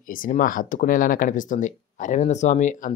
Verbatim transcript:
ఈ సినిమా హత్తుకునేలానే కనిపిస్తుంది. అరవింద్ స్వామి